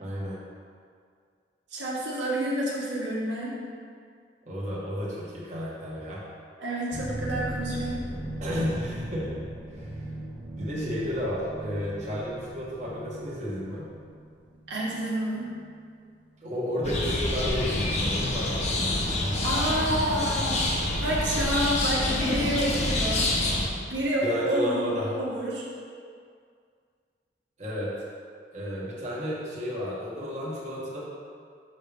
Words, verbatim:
Aynen. Şahsen Akı'yı da çok seviyorum ben. O da o da çok iyi karakter ya. Evet, çabuk kadar konuşuyor. Bir de şeyde de var. Ee, Charlie'nin Çikolata Fabrikası'nı izledin mi? Evet, izledim onu. O oradaki kızlar da çok iyi. Aa, bak şu an bak biri geçiyor. Biri olur, Yargılanmada. olur. Evet. Ee, bir tane şey var. Obur olan çikolatalı